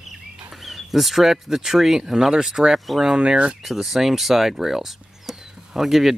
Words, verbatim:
This strap to the tree, another strap around there to the same side rails. I'll give you